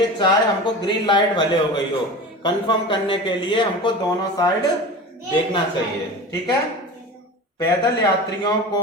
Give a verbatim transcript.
चाहे हमको green light भले हो गई हो, कंफर्म करने के लिए हमको दोनों साइड देखना चाहिए। ठीक है, पैदल यात्रियों को